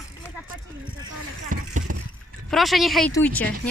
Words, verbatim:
Proszę, nie hejtujcie. Nie